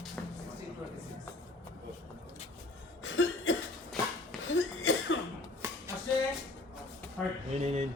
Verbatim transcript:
Ashe. Hard. In, in, in.